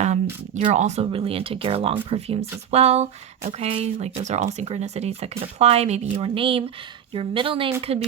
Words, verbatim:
um, you're also really into Guerlain perfumes as well, okay? Like those are all synchronicities that could apply. Maybe your name, your middle name could be